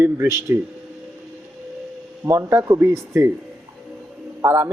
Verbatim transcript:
বৃষ্টি, মনটা খুবই স্থির। আর আমি